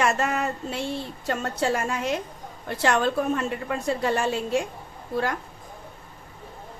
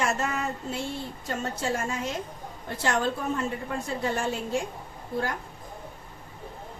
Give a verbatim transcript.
ज़्यादा नहीं चम्मच चलाना है और चावल को हम हंड्रेड परसेंट गला लेंगे पूरा।